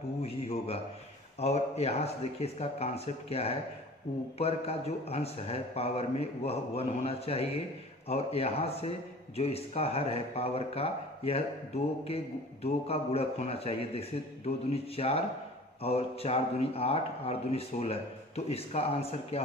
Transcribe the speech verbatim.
To ही होगा। और यहाँ से देखिए इसका कॉन्सेप्ट क्या है, ऊपर का जो अंश है पावर में वह वन होना चाहिए और यहाँ से जो इसका हर है पावर का यह दो के दो का गुणक होना चाहिए। देखिए दो दूनी चार और चार दूनी आठ, आठ दूनी सोलह, तो इसका आंसर क्या